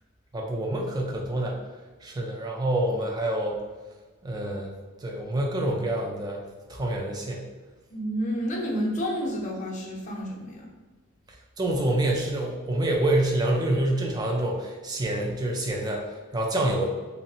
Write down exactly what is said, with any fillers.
啊不，我们可可多的，是的。然后我们还有，嗯，对，我们各种各样的汤圆的馅。嗯，那你们粽子的话是放什么呀？粽子我们也是，我们也我也是两种，一种就是正常的那种咸，就是咸的，然后酱油，